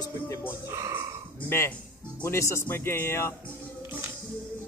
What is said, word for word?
respecter bon Dieu. Mais connaissance moi gagné